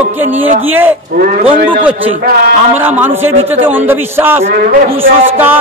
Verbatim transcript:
লোককে নিয়ে গিয়ে পঙ্গু করছে। আমরা মানুষের ভিতরে অন্ধবিশ্বাস, কুসংস্কার